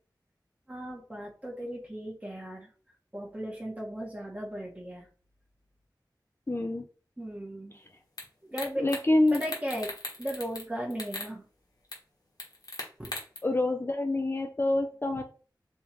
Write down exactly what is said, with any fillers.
हाँ, बात तो तेरी ठीक है यार। पॉपुलेशन तो बहुत ज्यादा बढ़ रही है। हम्म। हम्म। यार बे- लेकिन पता है क्या है, इधर रोजगार नहीं है ना। रोजगार नहीं है तो इसका मतलब